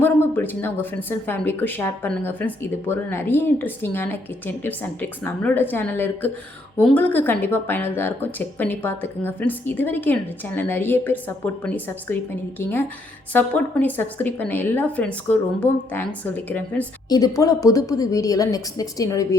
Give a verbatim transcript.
ரொம்ப ரொம்ப பிடிச்சிருந்தா உங்கள் ஃப்ரெண்ட்ஸ் அண்ட் ஃபேமிலிக்கும் ஷேர் பண்ணுங்கள் ஃப்ரெண்ட்ஸ். இது போல் நிறைய இன்ட்ரெஸ்டிங்கான கிச்சன் டிப்ஸ் அண்ட் ட்ரிக்ஸ் நம்மளோட சேனலில் இருக்குது. உங்களுக்கு கண்டிப்பாக பயனுள்ளதாக இருக்கும். செக் பண்ணி பார்த்துக்குங்க ஃப்ரெண்ட்ஸ். இது வரைக்கும் என்னோடய சேனலை நிறைய பேர் சப்போர்ட் பண்ணி சப்ஸ்கிரைப் பண்ணியிருக்கீங்க. சப்போர்ட் பண்ணி சப்ஸ்கிரைப் பண்ண எல்லா ஃப்ரெண்ட்ஸ்க்கும் ரொம்பவும் தேங்க்ஸ் சொல்லிக்கிறேன் ஃப்ரெண்ட்ஸ். இது போல் புது புது வீடியோலாம் நெக்ஸ்ட் நெக்ஸ்ட் என்னோட